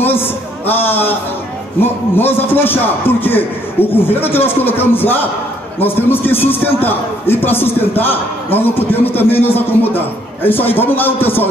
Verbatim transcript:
Nós, ah, nós afrouxar, porque o governo que nós colocamos lá, nós temos que sustentar. E para sustentar, nós não podemos também nos acomodar. É isso aí, vamos lá, pessoal.